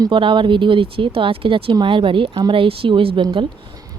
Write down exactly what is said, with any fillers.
পর আবার ভিডিও দিচ্ছি। তো আজকে যাচ্ছি মায়ের বাড়ি, আমরা এসছি ওয়েস্ট বেঙ্গল।